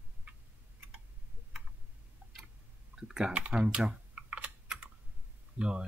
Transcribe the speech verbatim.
tất cả vào trong rồi.